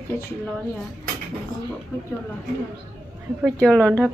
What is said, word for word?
cái chuyện lo đi à, mình không có phải cho lon thôi. Phải cho lon thôi.